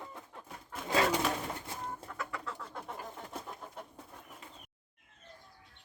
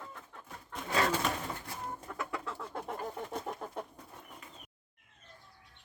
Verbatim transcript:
(no speech)